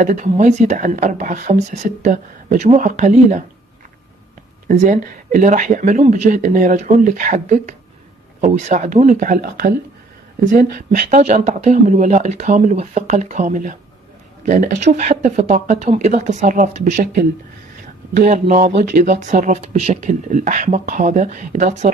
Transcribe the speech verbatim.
عددهم ما يزيد عن أربعة خمسة ستة، مجموعة قليلة. زين، اللي راح يعملون بجهد إنه يرجعون لك حقك أو يساعدونك على الأقل، زين، محتاج أن تعطيهم الولاء الكامل والثقة الكاملة، لأن أشوف حتى في طاقتهم إذا تصرفت بشكل غير ناضج، إذا تصرفت بشكل الأحمق هذا، إذا تصرفت